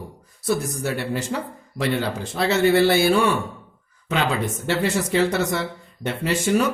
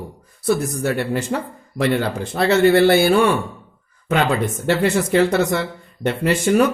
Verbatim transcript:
So this is the definition of binary operation. ಹಾಗಾದ್ರೆ ಇವೆಲ್ಲ ಏನು ಪ್ರಾಪರ್ಟೀಸ್. ಡೆಫಿನೇಷನ್ಸ್ ಕೇಳ್ತಾರೆ ಸರ್, ಡೆಫಿನೇಷನ್